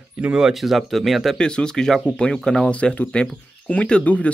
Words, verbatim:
e no meu WhatsApp também, até pessoas que já acompanham o canal há um certo tempo, com muita dúvida